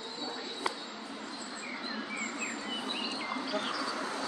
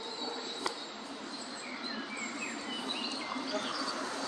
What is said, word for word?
(no speech)